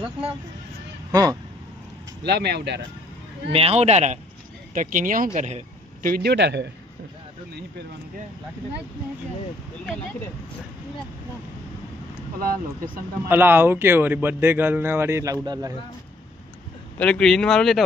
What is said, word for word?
हाँ ला मैं उड़ा मैं उड़ा तो किनिया हूँ कर है तो वीडियो उड़ा है तो नहीं पेरवान के लाखी दे लाखी दे ओला लोकेशन ता ओला आओ के हो री बर्थडे गर्ल ने वाली लाउडा ला है पहले ग्रीन मारो ले